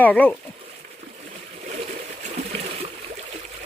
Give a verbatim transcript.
ออกแล้ว